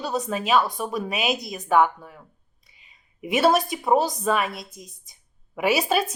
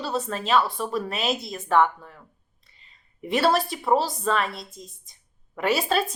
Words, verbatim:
визнання особи недієздатною, відомості про зайнятість, реєстраційні